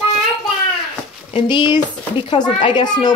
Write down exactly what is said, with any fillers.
And these, because of, I guess, no